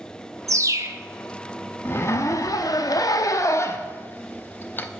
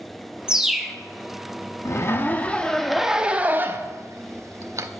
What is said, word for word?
(no speech)